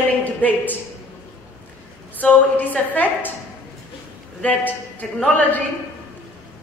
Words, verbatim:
debate. So it is a fact that technology